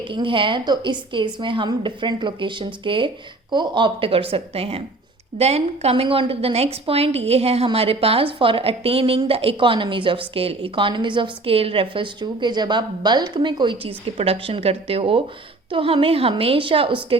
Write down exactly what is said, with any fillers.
Taking है तो इस केस में हम डिफरेंट लोकेशंस के को ऑप्ट कर सकते हैं। Then coming on to the next point, ये है हमारे पास for attaining the economies of scale. Economies of scale refers to कि जब आप बल्क में कोई चीज़ की प्रोडक्शन करते हो तो हमें हमेशा उसके